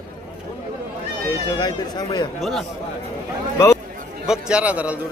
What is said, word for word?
काहीतरी सांग भैया बोल ना भाऊ बघ चार हजाराला जोड